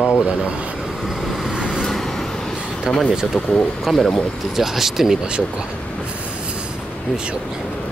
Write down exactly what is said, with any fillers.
青だな。たまにはちょっとこうカメラ持ってじゃあ走ってみましょうか。よいしょ。